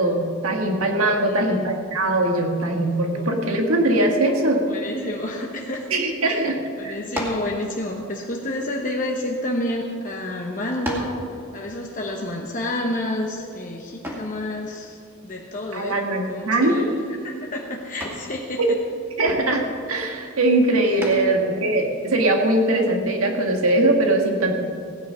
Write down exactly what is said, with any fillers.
tajín para el mango, tajín para el helado, y yo, tajín, ¿por, qué por qué le pondrías eso? Buenísimo. Buenísimo, buenísimo. Pues justo eso te iba a decir también, ah, mango, a veces hasta las manzanas, eh, jícamas, de todo, ¿A la ¿eh? Como manzana? chile. Sí. Increíble, de verdad que sería muy interesante ir a conocer eso, pero sin tanto